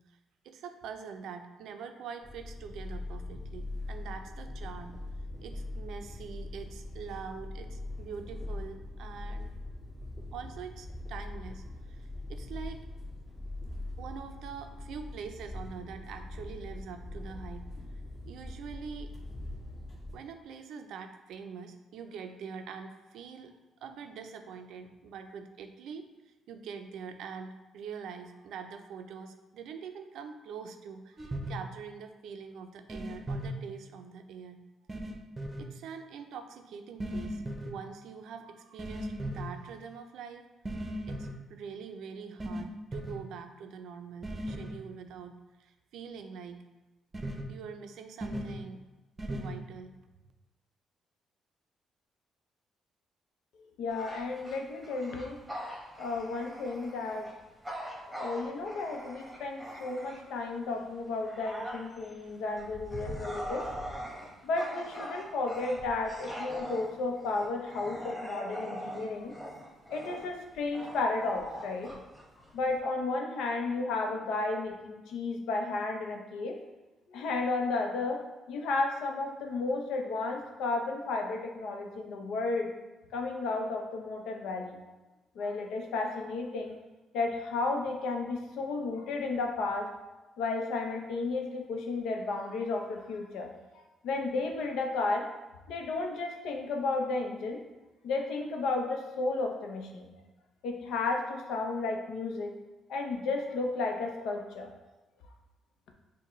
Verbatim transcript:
It's a puzzle that never quite fits together perfectly, and that's the charm. It's messy, it's loud, it's beautiful, and also it's timeless. It's like one of the few places on earth that actually lives up to the hype. Usually, when a place is that famous, you get there and feel a bit disappointed, but with Italy, you get there and realize that the photos didn't even come close to capturing the feeling of the air or the taste of the air. It's an intoxicating place. Once you have experienced that rhythm of life, it's really very hard to go back to the normal schedule without feeling like you are missing something vital. Yeah, and let me tell you uh, one thing that uh, you know that we spend so much time talking about the ancient kings and the rural villages, but we shouldn't forget that Italy is also a powerhouse of modern engineering. It is a strange paradox, right? But on one hand, you have a guy making cheese by hand in a cave, and on the other, you have some of the most advanced carbon fiber technology in the world coming out of the Motor Valley. Well, it is fascinating that how they can be so rooted in the past while simultaneously pushing their boundaries of the future. When they build a car, they don't just think about the engine, they think about the soul of the machine. It has to sound like music and just look like a sculpture.